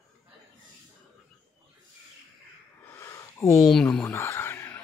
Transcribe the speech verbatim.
ओम नमो Narayan.